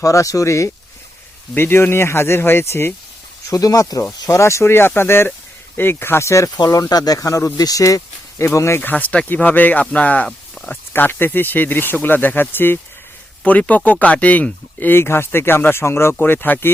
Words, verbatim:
সরাসরি ভিডিও নিয়ে হাজির হয়েছি শুধুমাত্র সরাসরি আপনাদের এই ঘাসের ফলনটা দেখানোর উদ্দেশ্যে এবং এই ঘাসটা কিভাবে আপনার কাটতেছি সেই দৃশ্যগুলো দেখাচ্ছি। পরিপক্ক কাটিং এই ঘাস থেকে আমরা সংগ্রহ করে থাকি।